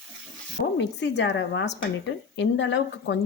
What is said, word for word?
mixie ஜாரை wash பண்ணிவிட்டு இந்த அளவுக்கு கொஞ்சம்